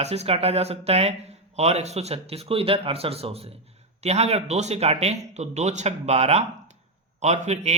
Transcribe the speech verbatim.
से काटा जा सकता है और एक सौ छत्तीस को इधर अड़सठ सौ से। तो यहाँ अगर दो से काटें तो दो छक बारह और फिर एक